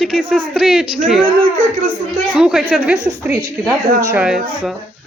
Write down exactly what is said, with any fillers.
Які сестрички. Слухай, це дві сестрички, да, виходить?